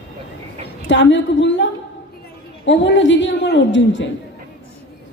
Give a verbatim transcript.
তা আমি ওকে বললাম, ও বললো দিদি আমার অর্জুন চাই।